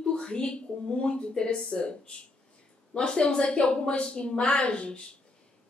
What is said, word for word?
muito rico, muito interessante. Nós temos aqui algumas imagens